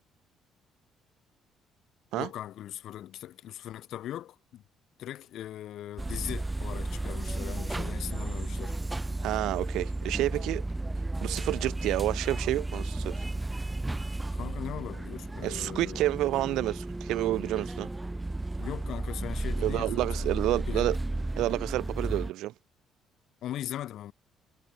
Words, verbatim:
Yok Ha? kanka, Lucifer'ın kita- Lucifer'ın kitabı yok. Direkt e, dizi olarak çıkarmışlar, yani üzerine esinlenmemişler. Ha, okey. E Şey peki, Lucifer cırt ya. O başka bir şey yok mu? Kanka ne olabilir? E, Squid Game Ee, falan deme. Squid Game'i öldüreceğim üstüne. yok kanka, sen şey Ya dedin da ya Allah zaten. kasar, ya da, ya da, Bilim. ya da Allah kasar Papel'i de öldüreceğim. Onu izlemedim ama.